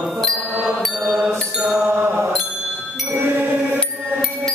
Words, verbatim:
Father, Son,